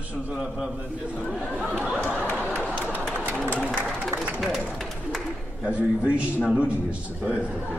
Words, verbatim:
To naprawdę nie jest. Kaziu, i wyjść na ludzi jeszcze, to jest dopiero.